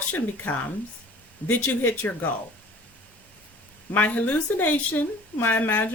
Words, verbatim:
question becomes, did you hit your goal? My hallucination, my imagination,